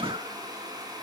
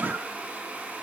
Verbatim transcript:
(no speech)